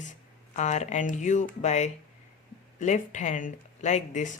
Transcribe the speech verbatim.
R and U by left hand like this.